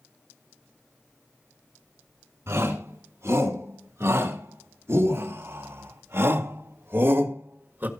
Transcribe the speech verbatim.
(no speech)